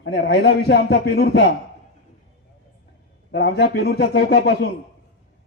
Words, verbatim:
आणि राहिला विषय आमचा पेनूरचा, तर आमच्या पेनूरच्या चौकापासून